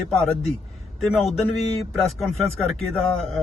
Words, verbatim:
ਭਾਰਤ ਦੀ। ਤੇ ਮੈਂ ਉਦੋਂ ਵੀ ਪ੍ਰੈਸ ਕਾਨਫਰੰਸ ਕਰਕੇ ਇਹਦਾ